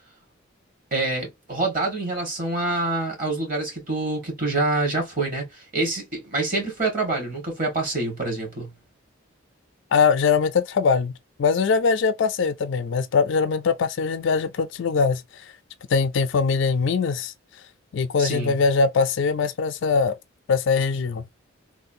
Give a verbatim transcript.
é, rodado em relação a, aos lugares que tu, que tu já, já foi, né? Esse, mas sempre foi a trabalho, nunca foi a passeio, por exemplo. Ah, geralmente é trabalho. Mas eu já viajei a passeio também. Mas pra- geralmente para passeio a gente viaja para outros lugares. Tipo, tem, tem família em Minas. E quando a gente vai Sim. viajar a passeio é mais para essa, para essa região.